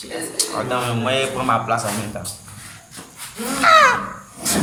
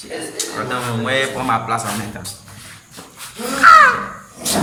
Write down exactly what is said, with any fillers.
Attends, moi, je prends ma place en même temps.